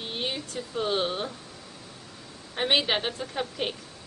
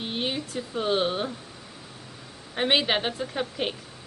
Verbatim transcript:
Beautiful. I made that. That's a cupcake.